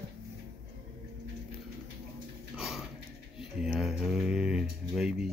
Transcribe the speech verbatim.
Yeah, baby.